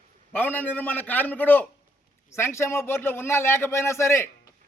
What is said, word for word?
భవన నిర్మాణ కార్మికుడు సంక్షేమ బోర్డులో ఉన్నా లేకపోయినా సరే